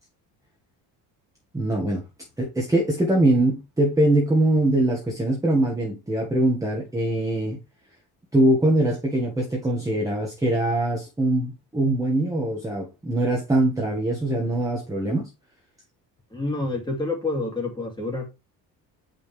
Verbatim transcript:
No, bueno, e- es que, es que también depende como de las cuestiones, pero más bien te iba a preguntar, eh, tú cuando eras pequeño, pues te considerabas que eras un, un buen niño, o sea, no eras tan travieso, o sea, no dabas problemas. No, de hecho te lo puedo, te lo puedo asegurar.